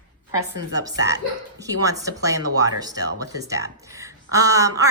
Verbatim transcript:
Preston's upset. He wants to play in the water still with his dad. Um, all right.